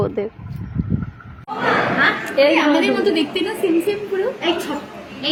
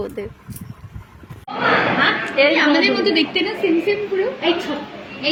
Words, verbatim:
ওদের আমাদের মতো দেখতে না সিম সিম পুরো।